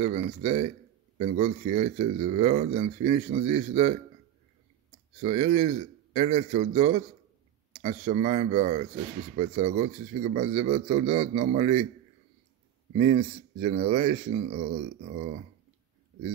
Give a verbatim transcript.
seventh day, when God created the world and finished on this day. So here is Ele Toldot Hashamayim V'Haaretz. God to speak about the word Toldot normally means generation or, or